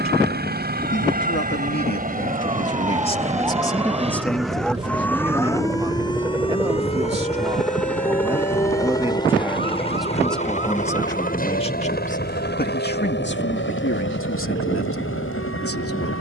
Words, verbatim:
He picked her up immediately after his release and succeeded in staying with her for nearly a month. Emma feels strong and elevated character of his principal homosexual relationships, but he shrinks from adhering to sentimental. This is